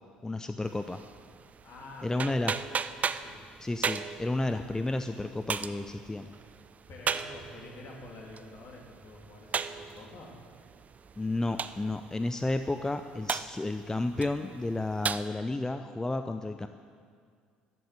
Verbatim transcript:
una Supercopa. Era una de las... Sí, sí, era una de las primeras Supercopas que existían. ¿Pero era por la Libertadores que pudo jugar esa Supercopa? No, no. En esa época el, el campeón de la, de la liga jugaba contra el campeón